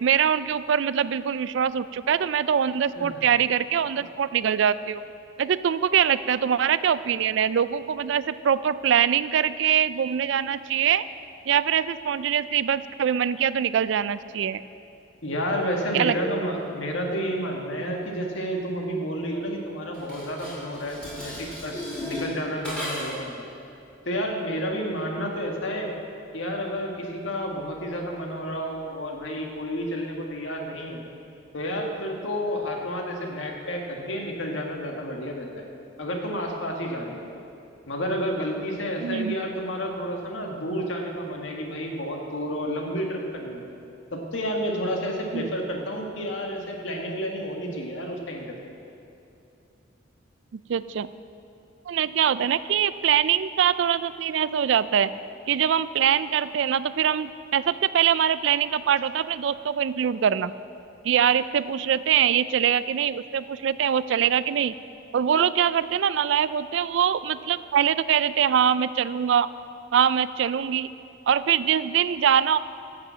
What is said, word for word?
मेरा उनके ऊपर मतलब बिल्कुल विश्वास उठ चुका है, तो मैं तो ऑन द स्पॉट हम्म। तैयारी करके ऑन द स्पॉट निकल जाती हूँ। वैसे तुमको क्या लगता है, तुम्हारा क्या ओपिनियन है, लोगों को मतलब ऐसे प्रॉपर प्लानिंग करके घूमने जाना चाहिए या फिर ऐसे स्पॉन्टेनियसली बस कभी मन किया तो निकल जाना चाहिए? यार वैसे क्या मेरा तो लगता मेरा तो यही मानना है यार कि जैसे तुम अभी बोल रही हो ना कि तुम्हारा बहुत ज्यादा मन हो रहा है ऐसे कि बस निकल जाना है घूमने वगैरह। तो यार मेरा भी मानना तो ऐसा है कि यार अगर किसी का बहुत ही ज्यादा मन हो रहा हो और भाई कोई भी चलने को तैयार नहीं हो, तो यार फिर तो हाथों हाथ ऐसे बैग पैक करके निकल जाना ज्यादा बढ़िया रहता है, अगर तुम आसपास ही जा रहे हो। मगर अगर गलती से ऐसा है कि है? यार तुम्हारा थोड़ा सा ना दूर जाने का मन है कि भाई बहुत दूर और लंबी ट्रिप करनी है, तब तो यार मैं थोड़ा सा ऐसे प्रेफर करता हूँ कि यार ऐसे प्लानिंग व्लानिंग होनी चाहिए यार उस टाइम पे तो। अच्छा अच्छा। तो ना क्या होता है ना कि प्लानिंग का थोड़ा सा सीन ऐसा हो जाता है कि जब हम प्लान करते हैं ना तो फिर हम, सबसे पहले हमारे प्लानिंग का पार्ट होता है अपने दोस्तों को इंक्लूड करना, कि यार इससे पूछ लेते हैं ये चलेगा कि नहीं, उससे पूछ लेते हैं वो चलेगा कि नहीं। और वो लोग क्या करते हैं ना, नालायक होते हैं वो, मतलब पहले तो कह देते हैं हाँ मैं चलूंगा, हाँ मैं चलूंगी, और फिर जिस दिन जाना